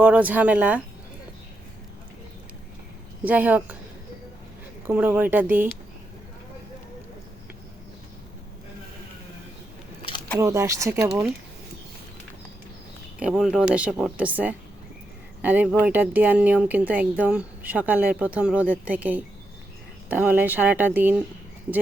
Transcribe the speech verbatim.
বড় ঝামেলা। যাই হোক, কুমড়ো বড়িটা দিই। রোদ আসছে, কেবল কেবল রোদ এসে পড়তেছে। আর এই বড়িটা দেওয়ার নিয়ম কিন্তু একদম সকালের প্রথম রোদের থেকেই, তাহলে সারাটা দিন